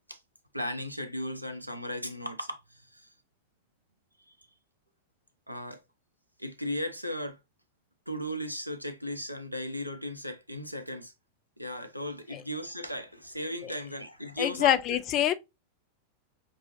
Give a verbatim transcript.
planning schedules and summarizing notes. uh, it creates a to-do list, uh, checklist and daily routine sec- in seconds. Yeah, it all it gives the time saving time, and it gives Exactly. It saves